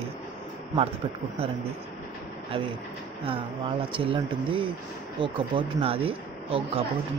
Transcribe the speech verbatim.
మడత పెట్టుకుంటున్నారండి. అవి వాళ్ళ చెల్లి అంటుంది ఒక కబోర్డ్ నాది, ఒక కబోర్డ్